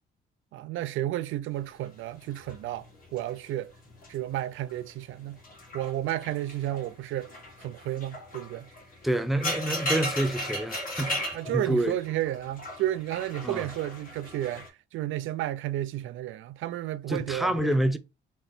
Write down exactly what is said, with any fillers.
啊，那谁会去这么蠢的去蠢到我要去这个卖看跌期权呢？我我卖看跌期权，我不是很亏吗？对不对？对啊，那那那这谁是谁呀？啊，就是你说的这些人啊，就是你刚才你后面说的这这批人，就是那些卖看跌期权的人啊，他们认为不会跌，他们认为这